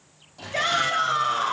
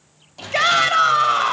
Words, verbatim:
Got him!